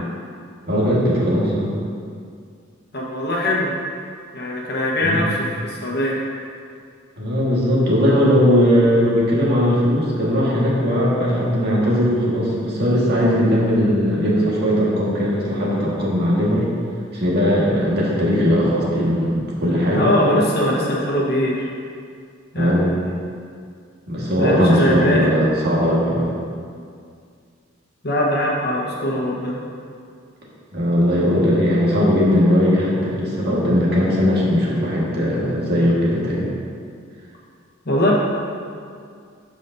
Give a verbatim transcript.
هو جاب بطولات اصلا. طب والله حلو، يعني كان هيبيع مم. نفسه في السعودية. اه بالظبط والله. هو لو لو بيتكلم على فلوس كان راح هناك وقعد بقى لحد ما يعتزل وخلاص، بس هو لسه عايز يكمل ال... يكسر شوية أرقام كده، يحط له حبة أرقام مع الليفر عشان يبقى الهداف التاريخي بقى خلاص بال... في كل حاجة. اه، هو لسه هو لسه مشواره كبير اه يعني. بس هو مبقتش زي الباقي. طموحاته صعبة أوي اه. لاعب لاعب أسطورة برضه يعني. آه والله هو ده يعني صعب جدا اللي هو يجي حد لسه بقى قدامنا كام سنة عشان نشوف واحد آه، زيه كده تاني. والله